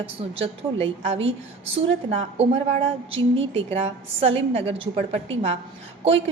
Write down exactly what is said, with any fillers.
ડ્રગ્સનો જથ્થો લઈ આવી સુરતના ઉમરવાડા, ચીમની ટેકરા, સલીમનગર ઝૂંપડપટ્ટીમાં કોઈક